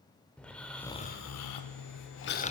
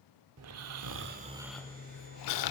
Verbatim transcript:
(no speech)